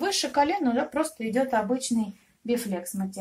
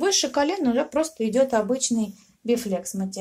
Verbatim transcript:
Выше колена уже просто идет обычный бифлекс материал.